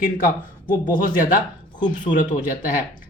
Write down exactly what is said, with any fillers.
किन का, वो बहुत ज़्यादा खूबसूरत हो जाता है।